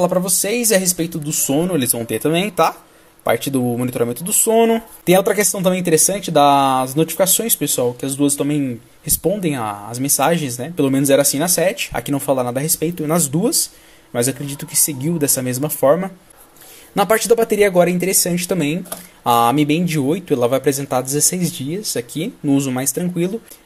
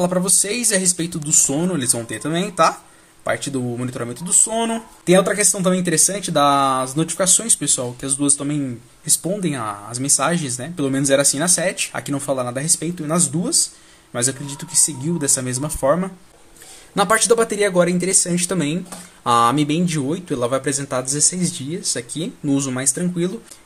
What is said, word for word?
falar pra vocês é a respeito do sono, eles vão ter também, tá? Parte do monitoramento do sono. Tem outra questão também interessante das notificações, pessoal, que as duas também respondem às mensagens, né? Pelo menos era assim na sete, aqui não fala nada a respeito nas duas, mas eu acredito que seguiu dessa mesma forma. Na parte da bateria agora é interessante tambtambém, a Mi Band oito ela vai apresentar dezesseis dias aqui, no uso mais tranquilo.